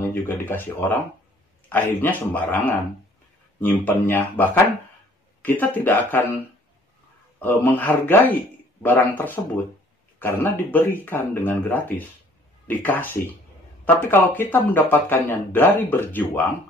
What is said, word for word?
juga dikasih orang, akhirnya sembarangan nyimpennya. Bahkan kita tidak akan e, menghargai barang tersebut karena diberikan dengan gratis, dikasih. Tapi kalau kita mendapatkannya dari berjuang,